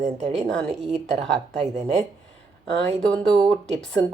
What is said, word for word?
ಅಂತೇಳಿ ನಾನು ಈ ಥರ ಹಾಕ್ತಾ ಇದ್ದೇನೆ. ಇದೊಂದು ಟಿಪ್ಸ್ ಅಂತ